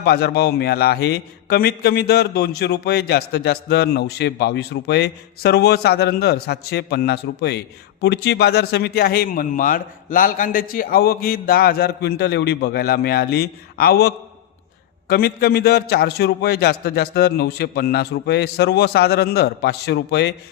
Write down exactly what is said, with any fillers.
बाजारभाव मिळाला आहे। कमीत कमी दर दोनशे रुपये, जास्तीत जास्त दर नऊशे बावीस रुपये, सर्वसाधारण दर सातशे पन्नास रुपये। पुढची बाजार समिती आहे मनमाड। लाल कांद्याची आवक ही दहा हजार क्विंटल एवढी बघायला मिळाली। आवक कमीत कमी दर चारशे रुपये, जास्तीत जास्त दर नऊशे पन्नास रुपये, सर्वसाधारण दर पाचशे रुपये,